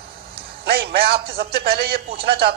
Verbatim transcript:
नहीं, मैं आपसे सबसे पहले ये पूछना चाहता